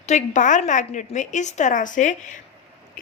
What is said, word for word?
तो एक bar magnet में इस तरह से